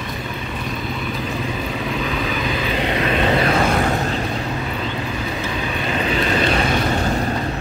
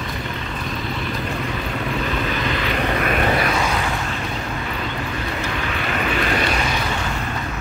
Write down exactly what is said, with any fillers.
(no speech)